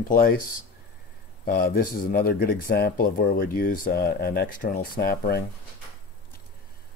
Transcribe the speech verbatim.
place. Uh, this is another good example of where we'd use uh, an external snap ring.